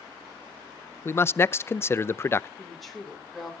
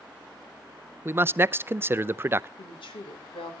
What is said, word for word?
We must next consider the production.